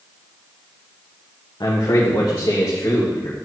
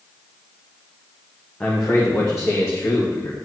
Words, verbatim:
I'm afraid that what you say is true. You're